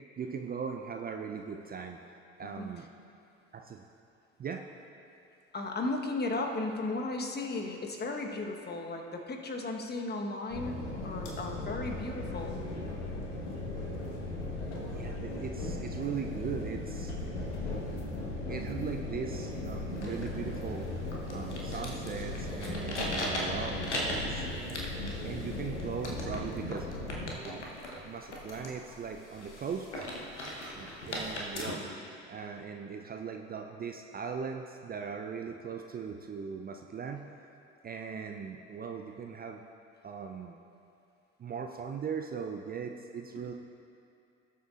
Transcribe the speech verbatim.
you can go and have a really good time. Um, I said, yeah. Uh, I'm looking it up, and from what I see, it's very beautiful. Like the pictures I'm seeing online are, are very beautiful. Yeah, it's it's really good. It's it has like this um, really beautiful um, sunsets, and, and you can go probably because Mazatlan it's like on the coast, and, uh, and it has like the, these islands that are really close to to Mazatlan, and well, you can have um, more fun there. So yeah, it's it's real